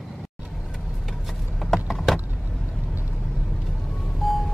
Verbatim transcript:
(no speech)